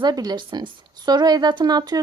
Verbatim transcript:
yazabilirsiniz. Soru edatını atıyorsunuz.